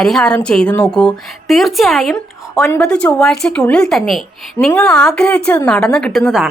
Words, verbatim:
പരിഹാരം ചെയ്തു നോക്കൂ. തീർച്ചയായും ഒൻപത് ചൊവ്വാഴ്ചയ്ക്കുള്ളിൽ തന്നെ നിങ്ങൾ ആഗ്രഹിച്ചത് നടന്നു കിട്ടുന്നതാണ്.